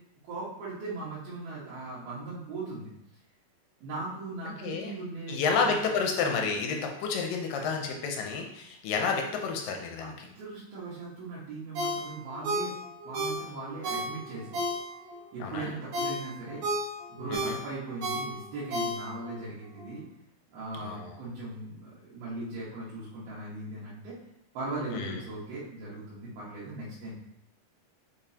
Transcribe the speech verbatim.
కోపపడితే మా మధ్య ఉన్న ఆ బంధం పోతుంది. నాకు నా అంటే టీముండే ఎలా వ్యక్తపరుస్తారు మరి? ఇది తప్పు జరిగింది కదా! అని చెప్పేసని ఎలా వ్యక్తపరుస్తారు మీరు దానికి? అదృష్టవశాత్తు నా టీమ్ మెంబర్స్ అందరూ వాళ్ళే వాళ్ళంతట వాళ్ళే అడ్మిట్ చేశారు. అవునా? ఎప్పుడైనా తప్పు జరిగినా సరే, "బ్రో తప్పయిపోయింది. మిస్టేక్ అయింది. నా వల్లే జరిగిందిది. ఆహ్, ఓహ్! కొంచెం మళ్ళీ ఇది చేయకుండా చూసుకుంటాను." అది ఇది అని అంటే, "పర్వాలేదు. హ్మ్. It's okay. జరుగుతుంది. పర్లేదు. Next time"